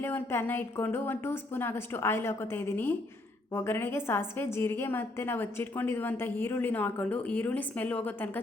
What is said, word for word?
ಇಲ್ಲೇ ಒಂದು ಪ್ಯಾನ್ನ ಇಟ್ಕೊಂಡು ಒಂದು ಟೂ ಸ್ಪೂನ್ ಆಗಷ್ಟು ಆಯಿಲ್ ಹಾಕೋತಾ ಇದ್ದೀನಿ. ಒಗ್ಗರಣೆಗೆ ಸಾಸಿವೆ, ಜೀರಿಗೆ ಮತ್ತು ನಾವು ಹಚ್ಚಿಟ್ಕೊಂಡಿರುವಂಥ ಈರುಳ್ಳಿನೂ ಹಾಕೊಂಡು ಈರುಳ್ಳಿ ಸ್ಮೆಲ್ ಹೋಗೋ ತನಕ